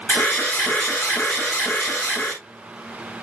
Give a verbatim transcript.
(no speech)